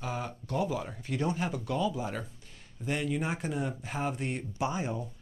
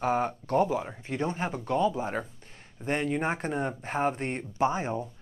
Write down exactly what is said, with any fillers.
uh, gallbladder. If you don't have a gallbladder, then you're not going to have the bile